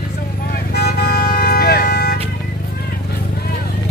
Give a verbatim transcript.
Some of mine. It's good.